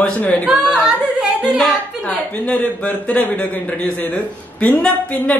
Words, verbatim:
വേണ്ടി പിന്നെ പിന്നെ ഒരു ബർത്ത്ഡേ വീഡിയോ ഒക്കെ ഇൻട്രൊഡ്യൂസ് ചെയ്ത് പിന്നെ പിന്നെ